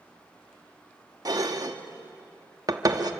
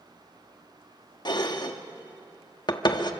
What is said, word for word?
(no speech)